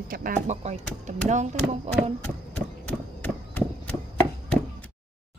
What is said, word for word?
chập bàn bọc rồi tầm non tới bông ôn